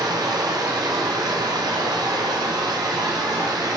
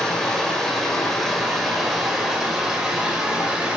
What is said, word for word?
(no speech)